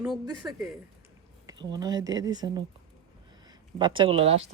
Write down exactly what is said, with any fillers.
নখ দিছে কে? মনে হয় দিয়ে দিছে নখ। বাচ্চাগুলো আসতে